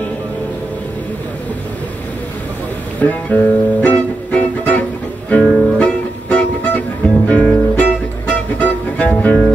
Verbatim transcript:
(no speech)